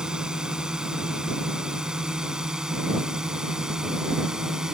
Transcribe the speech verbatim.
(no speech)